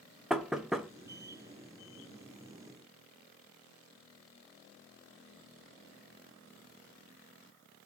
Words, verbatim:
(no speech)